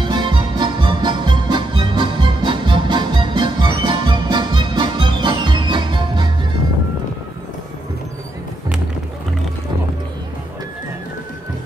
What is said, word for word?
(no speech)